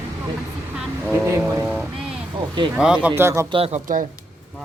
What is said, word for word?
ของมันสิบพัน โอ้ เฮ็ดเองบ่นี่แม่ โอเค อ๋อขอบใจขอบใจขอบใจ